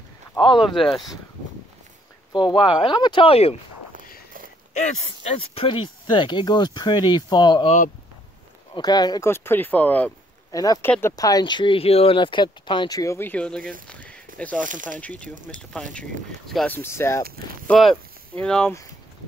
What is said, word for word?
all of this for a while. And I'm going to tell you, it's, it's pretty thick. It goes pretty far up. Okay, it goes pretty far up. And I've kept the pine tree here, and I've kept the pine tree over here. Look at it's awesome pine tree too, Mister Pine Tree. It's got some sap. But, you know,